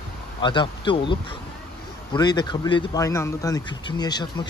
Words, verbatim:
adapte olup burayı da kabul edip aynı anda da hani kültürünü yaşatmak